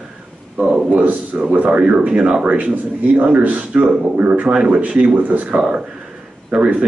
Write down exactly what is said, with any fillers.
uh, was uh, with our European operations, and he understood what we were trying to achieve with this car. Everything